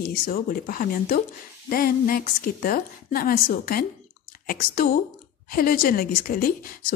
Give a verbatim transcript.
Okay, so boleh faham yang tu. Then next kita nak masukkan X two halogen lagi sekali. So